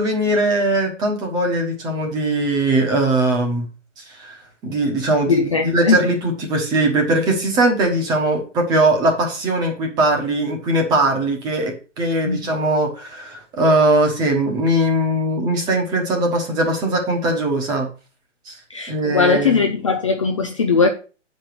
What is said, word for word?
venire tanto voglia, diciamo, di, ehm, di, diciamo, di, di Dite. leggerli tutti questi libri, perché si sente, diciamo, proprio la passione in cui parli, in cui ne parli, che, che, diciamo, eh, sì, mi, mi sta influenzando abbastanza, è abbastanza contagiosa. Guarda, ti Eh, direi di partire con questi due.